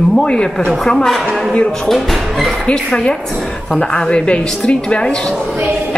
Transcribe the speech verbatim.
Een mooi programma hier op school. Het verkeerstraject van de A W B Streetwise.